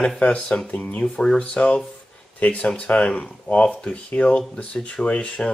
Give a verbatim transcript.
Manifest something new for yourself. Take some time off to heal the situation.